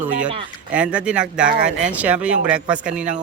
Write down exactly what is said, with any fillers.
Yun. And the dinakdakan. And syempre yung breakfast kaninang